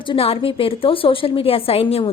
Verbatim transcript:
army పేరుతో social media సైన్యం